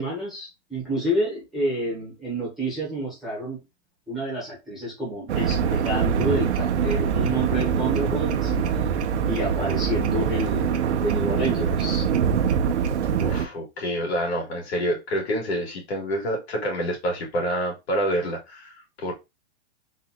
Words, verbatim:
semanas, inclusive eh, en noticias mostraron una de las actrices como despegando del tablero un nombre de Thunderbolts y apareciendo en el New Avengers. Uf, ok, o sea, no, en serio, creo que en serio sí tengo que sa- sacarme el espacio para, para verla, por,